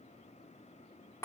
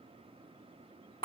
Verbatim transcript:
(no speech)